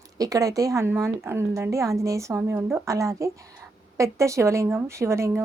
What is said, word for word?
ఇక్కడైతే హనుమాన్ ఉందండి, ఆంజనేయ స్వామి ఉండు, అలాగే పెద్ద శివలింగం శివలింగం